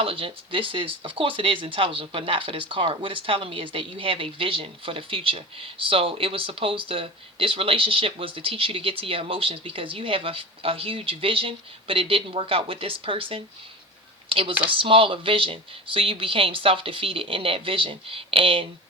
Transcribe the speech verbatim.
intelligence. This is, of course it is intelligence, but not for this card. What it's telling me is that you have a vision for the future. So it was supposed to, this relationship was to teach you to get to your emotions, because you have a, a huge vision, but it didn't work out with this person. It was a smaller vision, so you became self-defeated in that vision. And